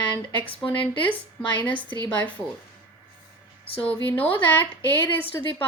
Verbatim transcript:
and exponent is minus three by four. So we know that a raised to the